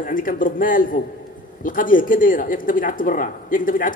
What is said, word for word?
عندي كنضرب مال فوق القضيه كدايره، ياك انت بغيت عاد تبرع، ياك انت بغيت